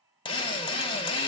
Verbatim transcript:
(no speech)